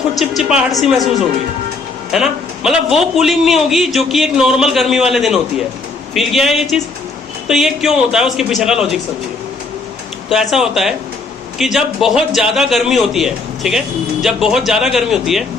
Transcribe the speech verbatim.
कुछ चिपचिपाहट सी महसूस होगी, है ना, मतलब वो कूलिंग नहीं होगी जो कि एक नॉर्मल गर्मी वाले दिन होती है। फील किया है ये चीज? तो ये क्यों होता है, उसके पीछे का लॉजिक समझिए। तो ऐसा होता है कि जब बहुत ज्यादा गर्मी होती है, ठीक है, जब बहुत ज्यादा गर्मी होती है